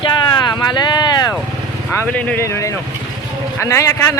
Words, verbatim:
จ้ามาแล้วเอาไปเลยหนูเดนูเดนูอันไหนอาคารไหน